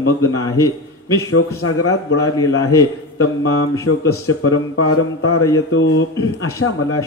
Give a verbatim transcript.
मग्न आहे, मी शोकसागरात बुडालेला आहे. तम्माम शोकस्य परंपारम तारयतो, अशा मला